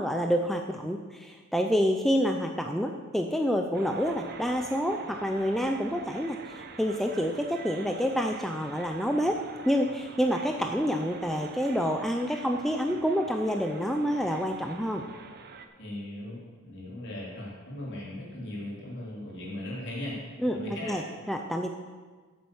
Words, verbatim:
gọi là, được hoạt động. Tại vì khi mà hoạt động á, thì cái người phụ nữ á, là đa số hoặc là người nam cũng có thể là thì sẽ chịu cái trách nhiệm về cái vai trò, gọi là, nấu bếp. Nhưng nhưng mà cái cảm nhận về cái đồ ăn, cái không khí ấm cúng ở trong gia đình nó mới là quan trọng hơn. Hiểu, hiểu vấn đề. Rồi, cảm ơn bạn rất là nhiều, cảm ơn câu chuyện bạn rất là hay nha. Ừm, Tạm biệt ô ha. rồi, tạm biệt.